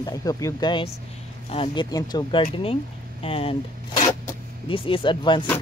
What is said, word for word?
I hope you guys uh, get into gardening, and this is advanced